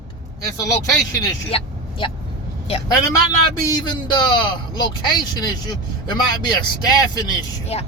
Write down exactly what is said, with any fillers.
It's a location issue. Yep, yep, yep. And it might not be even the location issue. It might be a staffing issue. Yeah.